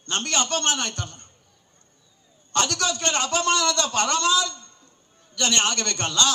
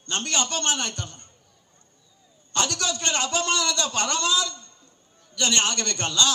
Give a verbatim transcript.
ನಮಗೆ ಅಪಮಾನ ಆಯ್ತಲ್ಲ, ಅದಕ್ಕೋಸ್ಕರ ಅಪಮಾನದ ಪರಮಾರ್ಜನೆ ಆಗಬೇಕಲ್ಲ.